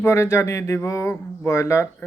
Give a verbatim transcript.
পরে জানিয়ে দিব ব্রয়লার